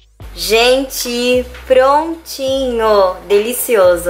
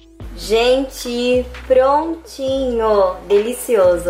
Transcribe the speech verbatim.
Gente, prontinho! Delicioso!